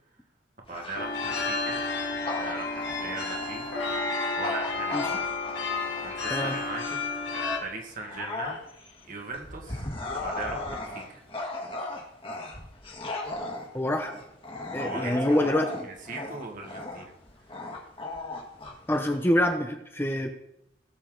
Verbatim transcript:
Apagaron el speaker, apagaron aquí. Hola, Manchester United, Paris Saint-Germain, يوفنتوس وبايرن بنفيكا. هو راح يعني هو دلوقتي جنسيته أرجنتيني. أرجنتيني بيلعب في